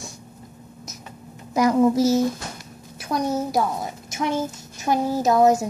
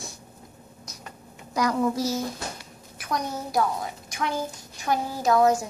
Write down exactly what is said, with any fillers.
That will be twenty dollars. Twenty twenty dollars and